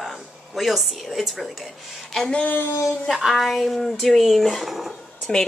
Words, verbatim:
Um, well, you'll see. It's really good. And then I'm doing tomato